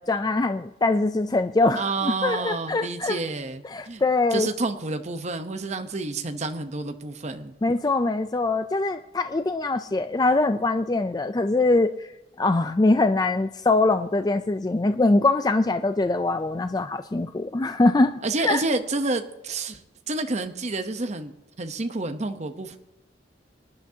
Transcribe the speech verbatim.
专案和但是是成就。哦，理解。对，就是痛苦的部分，或是让自己成长很多的部分。没错没错，就是他一定要写，他是很关键的，可是哦，你很难收拢这件事情，你光想起来都觉得哇，我那时候好辛苦。而且而且真的真的可能记得就是很很辛苦很痛苦的部分